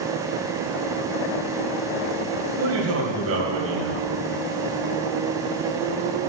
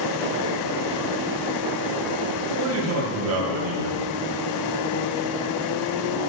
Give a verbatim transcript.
What are you talking about, Juanito?